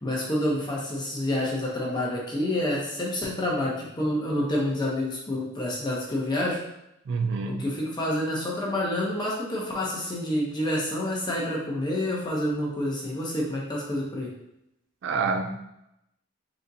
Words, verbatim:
Mas quando eu faço essas viagens a trabalho aqui, é cem por cento trabalho. Tipo, quando eu não tenho muitos amigos para as cidades que eu viajo, o Uhum. que eu fico fazendo é só trabalhando. O máximo que eu faço assim de diversão é sair para comer ou fazer alguma coisa assim. E você, como é que tá as coisas por aí? Ah,